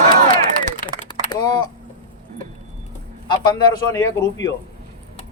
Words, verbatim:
તો આ પંદરસો ને એક રૂપિયો